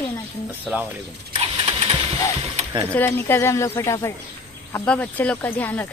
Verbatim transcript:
अस्सलाम वालेकुम। तो चलो निकल रहे हम लोग फटाफट। अब्बा बच्चे लोग का ध्यान रख।